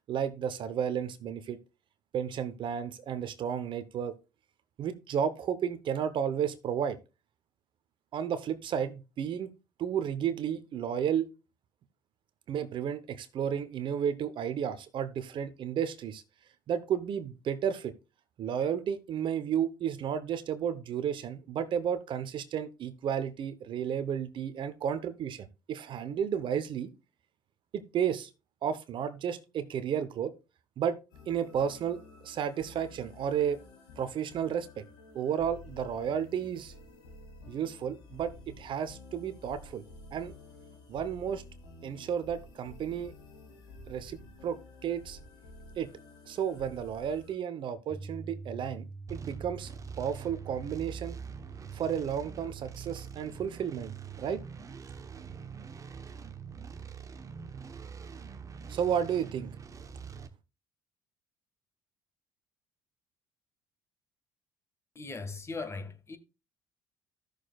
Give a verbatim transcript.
like the surveillance benefit, pension plans, and a strong network, which job hopping cannot always provide. On the flip side, being too rigidly loyal may prevent exploring innovative ideas or different industries that could be better fit. Loyalty, in my view, is not just about duration but about consistent equality, reliability, and contribution. If handled wisely, it pays off not just a career growth but in a personal satisfaction or a professional respect. Overall, the royalty is useful, but it has to be thoughtful, and one must ensure that company reciprocates it. So when the loyalty and the opportunity align, it becomes powerful combination for a long-term success and fulfillment, right? So what do you think? Yes, you are right.